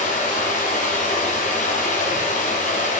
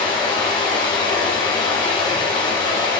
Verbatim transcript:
(no speech)